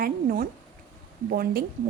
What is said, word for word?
and non-bonding